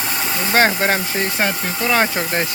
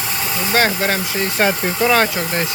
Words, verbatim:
В Бехберемо шістдесят півторачок десь.